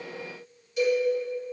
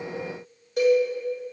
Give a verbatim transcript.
(no speech)